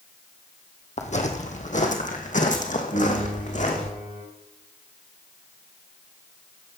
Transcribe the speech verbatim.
(no speech)